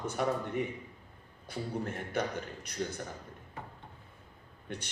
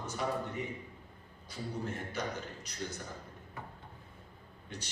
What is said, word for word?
그 사람들이 궁금해했다 하더래요. 주변 사람들이.